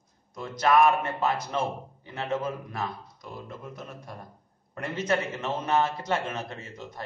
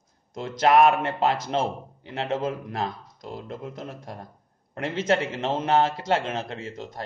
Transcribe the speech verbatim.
तो चार ने पांच नौ एना डबल ना तो डबल तो नहीं था पण एम विचारी कि नौ ना केटला गणा करीए तो थाय